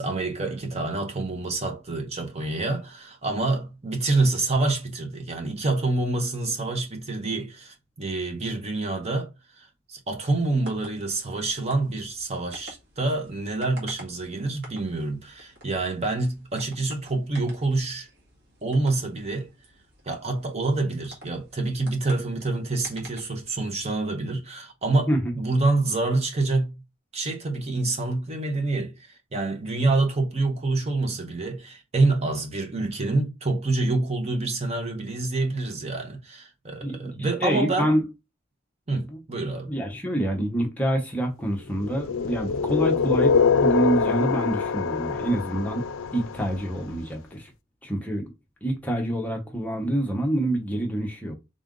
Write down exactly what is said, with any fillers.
Amerika iki tane atom bombası attı Japonya'ya. Ama bitir nasıl? Savaş bitirdi. Yani iki atom bombasının savaş bitirdiği e, bir dünyada atom bombalarıyla savaşılan bir savaşta neler başımıza gelir bilmiyorum. Yani ben açıkçası toplu yok oluş olmasa bile, ya hatta olabilir. Ya tabii ki bir tarafın bir tarafın teslimiyetiyle sonuç- sonuçlanabilir. Hı Ama hı. buradan zararlı çıkacak şey tabii ki insanlık ve medeniyet. Yani dünyada toplu yok oluş olmasa bile en az bir ülkenin topluca yok olduğu bir senaryo bile izleyebiliriz yani. Ee, ve ama Şey ben ben hı, buyur abi. ya şöyle yani nükleer silah konusunda yani kolay kolay kullanılacağını ben düşünmüyorum. En azından ilk tercih olmayacaktır. Çünkü ilk tercih olarak kullandığın zaman bunun bir geri dönüşü yok.